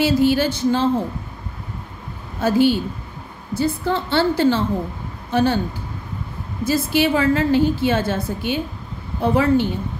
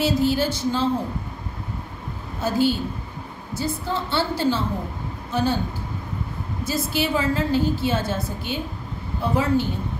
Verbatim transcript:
में धीरज न हो, अधीर, जिसका अंत न हो, अनंत, जिसके वर्णन नहीं किया जा सके, अवर्णनीय।